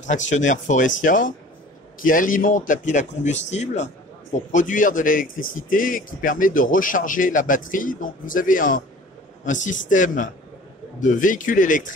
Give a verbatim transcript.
actionnaire Faurecia, qui alimente la pile à combustible pour produire de l'électricité qui permet de recharger la batterie. Donc vous avez un, un système de véhicule électrique